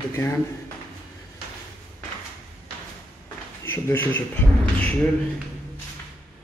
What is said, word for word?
Again. So this is a part two.